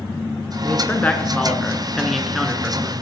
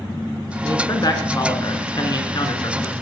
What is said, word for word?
He will turn back to follow her, having encountered her.